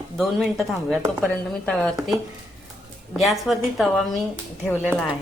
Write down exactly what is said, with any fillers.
दोन मिनिटं थांबूया. तोपर्यंत मी तव्यावरती गॅसवरती तवा मी ठेवलेला आहे.